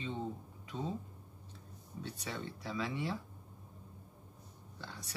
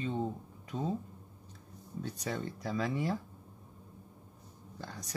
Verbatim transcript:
كيو اتنين بتساوي تمانية. لا